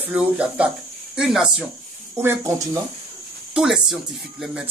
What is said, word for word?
fléau qui attaque une nation ou bien un continent, tous les scientifiques, les médecins,